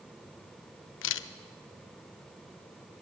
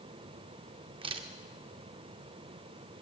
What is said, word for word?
(no speech)